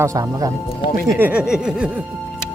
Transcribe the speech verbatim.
เก้าสามแล้วกันผมมองไม่เห็น